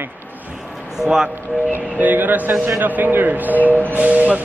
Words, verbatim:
What? So you're gonna censor the fingers. But